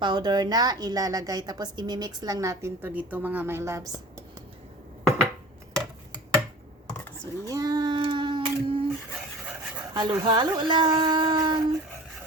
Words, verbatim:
powder na ilalagay. Tapos imimix lang natin to dito mga my loves. So yan. Halo-halo lang.